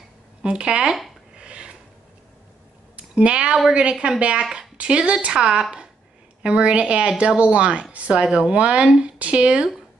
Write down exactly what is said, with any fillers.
Okay? Now we're going to come back to the top and we're going to add double lines. So I go one, two,